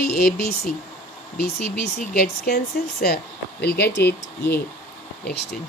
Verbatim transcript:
A B C. B C B C gets cancelled, sir. We'll get it A. Next